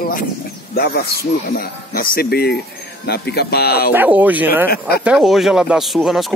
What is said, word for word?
Dava surra na, na C B, na Pica-Pau. Até hoje, né? Até hoje ela dá surra nas